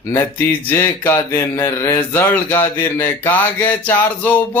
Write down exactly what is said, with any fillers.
नतीजे का दिन, रिजल्ट का दिन, कहा गए चार सौ ऊपर।